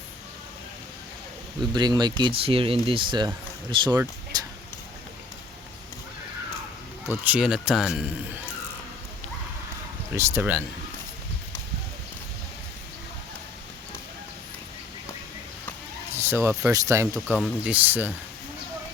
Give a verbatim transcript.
we bring my kids here in this uh, resort, Pochianatan restaurant. This is our first time to come this uh,